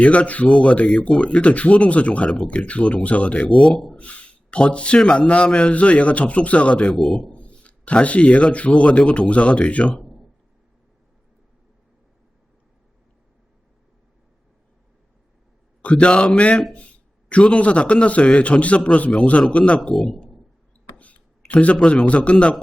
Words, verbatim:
얘가 주어가 되겠고, 일단 주어 동사 좀 가려볼게요. 주어 동사가 되고, but을 만나면서 얘가 접속사가 되고, 다시 얘가 주어가 되고 동사가 되죠. 그 다음에 주어 동사 다 끝났어요. 전치사 플러스 명사로 끝났고, 전치사 플러스 명사 끝났고,